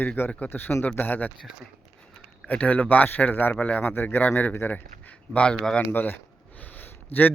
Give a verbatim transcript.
ঘর কত সুন্দর দেখা যাচ্ছে। এটা হলো বাঁশের, যার বলে আমাদের গ্রামের ভিতরে বাঁশ বাগান বলে। যে